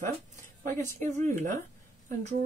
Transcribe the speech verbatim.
paper by getting a ruler and draw